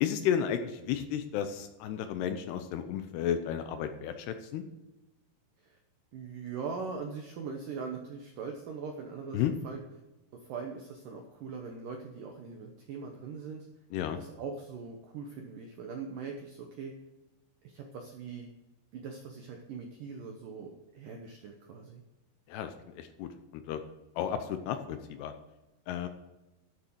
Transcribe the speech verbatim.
Ist es dir denn eigentlich wichtig, dass andere Menschen aus deinem Umfeld deine Arbeit wertschätzen? Ja, an sich schon. Man ist ja natürlich stolz dann drauf, wenn andere das Mhm. gefallen. Und vor allem ist das dann auch cooler, wenn Leute, die auch in diesem Thema drin sind, dann Ja. das auch so cool finden wie ich, weil dann merke ich so: „Okay, ich habe was wie wie das, was ich halt imitiere, so hergestellt quasi.“ Ja, das klingt echt gut und, äh, auch absolut nachvollziehbar. Äh